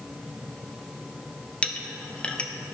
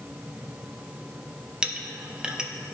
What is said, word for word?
(no speech)